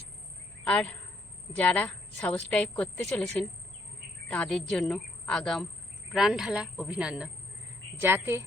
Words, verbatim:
আর যারা সাবস্ক্রাইব করতে চলেছেন তাদের জন্য আগাম প্রাণ ঢালা অভিনন্দন, যাতে